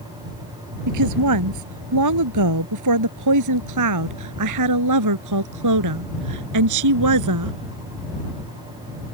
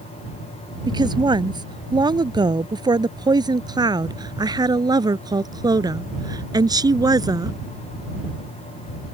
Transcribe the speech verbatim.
Because once, long ago, before the poison cloud, I had a lover called Clodagh, and she was a...